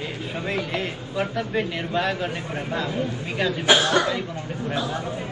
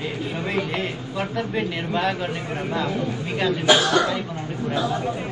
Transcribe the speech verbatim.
सबैले कर्तव्य निर्वाह गर्ने कुरामा आफ्नो भूमिका जिम्मेवारी बनाउने कुरामा